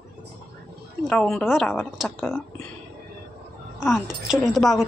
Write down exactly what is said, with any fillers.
రౌండ్గా రావాలి చక్కగా. అంతే చూడు ఎంత బాగా